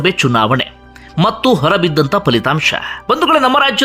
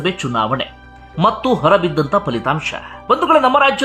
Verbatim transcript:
ಚುನಾವಣೆ ಮತ್ತು ಹೊರಬಿದ್ದಂತ ಫಲಿತಾಂಶ. ಬಂಧುಗಳೇ, ನಮ್ಮ ರಾಜ್ಯ